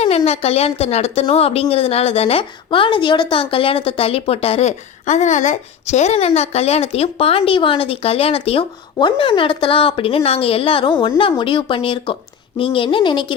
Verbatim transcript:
என்ன கல்யாணத்தை நடத்தணும் அப்படிங்கிறதுனால தானே வானதியோட தான் கல்யாணத்தை தள்ளி போட்டார். அதனால் சேரன் அண்ணா கல்யாணத்தையும் பாண்டி வானதி கல்யாணத்தையும் ஒன்றா நடத்தலாம் அப்படின்னு நாங்கள் எல்லாரும் ஒன்றா முடிவு பண்ணியிருக்கோம். நீங்கள் என்ன நினைக்கிறீங்க?